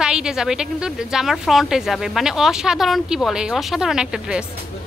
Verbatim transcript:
সাইডে যাবে, এটা কিন্তু জামার ফ্রন্টে যাবে, মানে অসাধারণ, কি বলে অসাধারণ একটা ড্রেস।